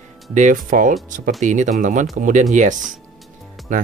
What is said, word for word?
default seperti ini teman-teman, kemudian yes. Nah,